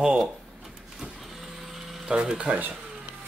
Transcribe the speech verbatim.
然后大家可以看一下，